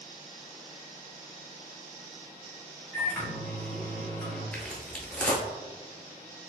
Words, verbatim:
(no speech)